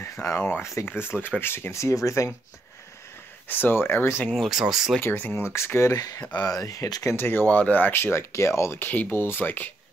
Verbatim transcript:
I don't know, I think this looks better so you can see everything. So everything looks all slick, everything looks good. Uh, it's gonna take a while to actually like get all the cables like